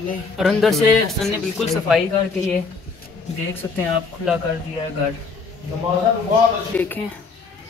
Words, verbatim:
और अंदर से हसन ने बिल्कुल सफाई करके ये देख सकते हैं आप, खुला कर दिया है घर। देखें